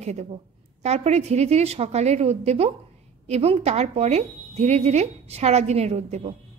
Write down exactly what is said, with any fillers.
রেখে দেবো। তারপরে ধীরে ধীরে সকালে রোদ দেব এবং তারপরে ধীরে ধীরে সারাদিনে রোদ দেব।